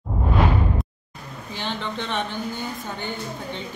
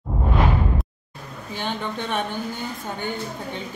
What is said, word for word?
यहाँ डॉक्टर आनंद ने सारे फैकल्टी